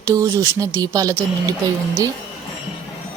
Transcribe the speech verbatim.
చుట్టూ చూసిన దీపాలతో నిండిపోయి ఉంది.